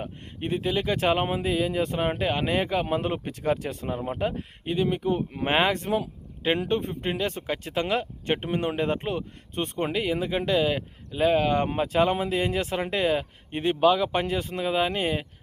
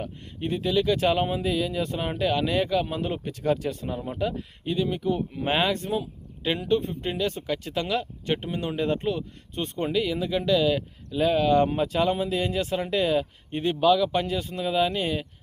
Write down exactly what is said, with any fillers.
ఇది తెలియక చాలామంది ఏం చేస్తున్నారంటే అనేక మందులు పిచికారి చేస్తున్నారు అనమాట. ఇది మీకు maximum ten to fifteen days ఖచ్చితంగా చెట్టు మీద ఉండేటట్లు చూసుకోండి. ఎందుకంటే చాలామంది ఏం చేస్తారంటే ఇది బాగా పనిచేస్తుంది కదా అని